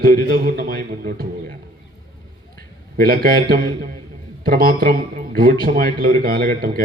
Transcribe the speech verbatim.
ദുരിതപൂർണമായി മുന്നോട്ട് പോവുകയാണ്. വിലക്കയറ്റം ഇത്രമാത്രം രൂക്ഷമായിട്ടുള്ള ഒരു കാലഘട്ടം